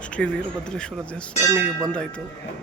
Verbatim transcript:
ಶ್ರೀ ವೀರಭದ್ರೇಶ್ವರ ದೇವಸ್ಥಾನಕ್ಕೆ ಬಂದಾಯಿತು.